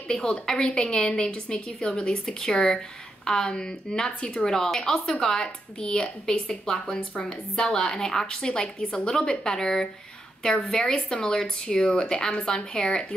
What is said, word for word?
They hold everything in. They just make you feel really secure. Um, not see-through at all. I also got the basic black ones from Zella, and I actually like these a little bit better. They're very similar to the Amazon pair.